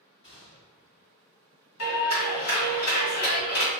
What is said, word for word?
(no speech)